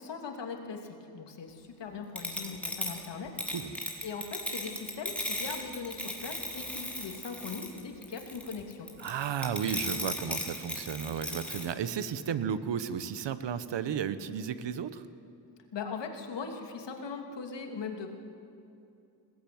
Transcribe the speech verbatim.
sans Internet classique. Donc c'est super bien pour les gens qui n'ont pas d'Internet. Et en fait, c'est des systèmes qui gardent les données sur place et qui les synchronisent dès qu'ils captent une connexion. Ah oui, je vois comment ça fonctionne. Ouais, ouais, je vois très bien. Et ces systèmes locaux, c'est aussi simple à installer et à utiliser que les autres? Bah, en fait, souvent, il suffit simplement de poser ou même de